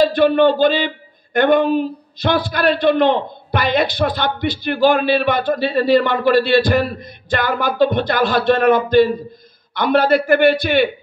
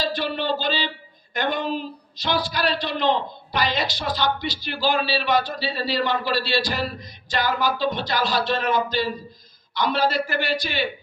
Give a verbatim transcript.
জন্য গরিব এবং সংস্কারের জন্য প্রায় একশো ছাব্বিশটি গড় নির্বাচন নির্মাণ করে দিয়েছেন, যার মাধ্যমে হচ্ছে আলহাজ জয়নুল আবেদিন। আমরা দেখতে পেয়েছি